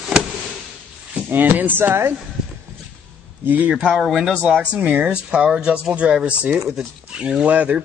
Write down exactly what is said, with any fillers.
And inside, you get your power windows, locks and mirrors, power adjustable driver's seat with the leather